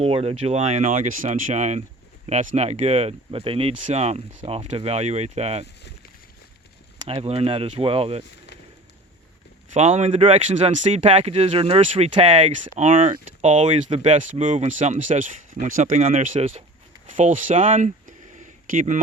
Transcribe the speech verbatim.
Florida, July and August sunshine. That's not good, but they need some, so I'll have to evaluate that. I've learned that as well, that following the directions on seed packages or nursery tags aren't always the best move. When something says, when something on there says full sun, keep in mind